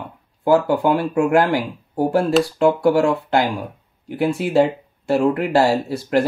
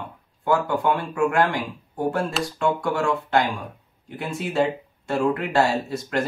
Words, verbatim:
For performing programming, open this top cover of timer. You can see that the rotary dial is present